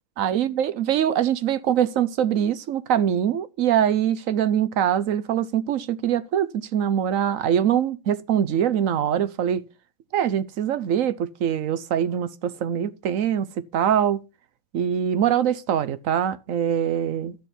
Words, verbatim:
Aí vei veio a gente veio conversando sobre isso no caminho, e aí chegando em casa ele falou assim: "Puxa, eu queria tanto te namorar". Aí eu não respondi ali na hora, eu falei: "É, a gente precisa ver, porque eu saí de uma situação meio tensa e tal". E moral da história, tá, eh